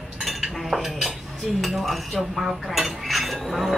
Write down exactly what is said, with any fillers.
này chi nó ở trong bao cày bao